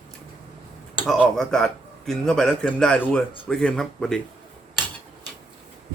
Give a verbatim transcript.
ถ้าออกอากาศกินเข้าไปแล้วเค็มได้รู้เลยไม่เค็มครับสวัสดี